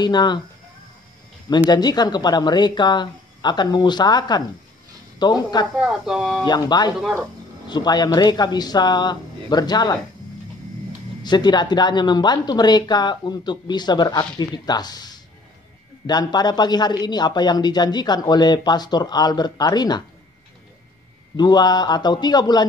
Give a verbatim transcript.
Palestina menjanjikan kepada mereka akan mengusahakan tongkat yang baik supaya mereka bisa berjalan, setidak-tidaknya membantu mereka untuk bisa beraktivitas. Dan pada pagi hari ini apa yang dijanjikan oleh Pastor Albert Arina, dua atau tiga bulan